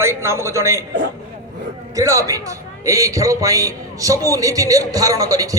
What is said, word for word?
नामक जड़े क्रीड़ाविद यही खेल सबू नीति निर्धारण कर।